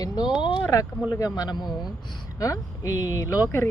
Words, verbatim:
ఎన్నో రకములుగా మనము ఈ లోకరీ